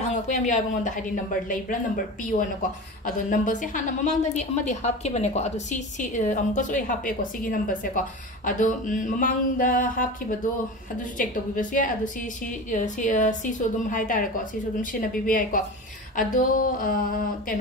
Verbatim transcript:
hangako yam yawa ngonda hadi number leibra number pio na ko ado number se hana mamang dadi amadi hap ke bane ko ado si si amka so e hap e ko sigi number se ko ado mamang da hap ki bado ado check to bibasu ya ado si si si si so dum hai tare ko si so dum sina bibi ai ko ado